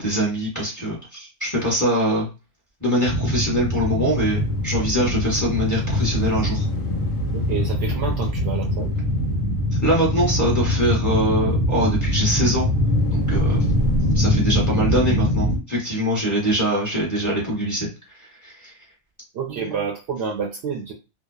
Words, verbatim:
des amis, parce que je fais pas ça de manière professionnelle pour le moment, mais j'envisage de faire ça de manière professionnelle un jour. Et ça fait combien de temps que tu vas à la salle? Là maintenant ça doit faire euh, oh, depuis que j'ai seize ans, donc euh, ça fait déjà pas mal d'années maintenant. Effectivement, j'y allais déjà, j'y allais déjà à l'époque du lycée. Ok, bah trop bien, bah tu sais,